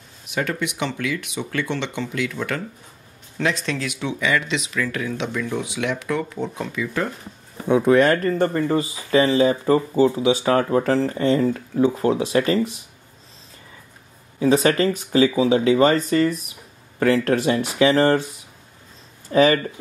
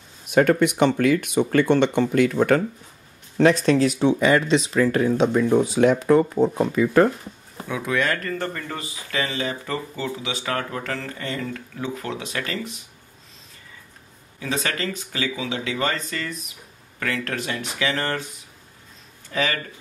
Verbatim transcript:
Setup is complete, so click on the complete button. Next thing is to add this printer in the Windows laptop or computer. Now to add in the Windows ten laptop, go to the start button and look for the settings. In the settings, click on the devices, printers and scanners, add